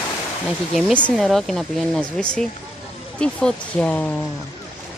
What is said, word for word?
να έχει γεμίσει νερό και να πηγαίνει να σβήσει τη φωτιά.